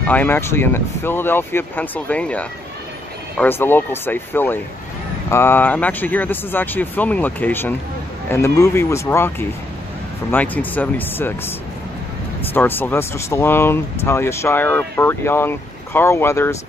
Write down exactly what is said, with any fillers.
I am actually in Philadelphia, Pennsylvania, or as the locals say, Philly. Uh, I'm actually here. This is actually a filming location, and the movie was Rocky from nineteen seventy-six. It starred Sylvester Stallone, Talia Shire, Burt Young, Carl Weathers,